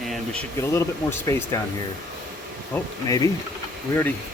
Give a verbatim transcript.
and we should get a little bit more space down here. Oh, maybe. We already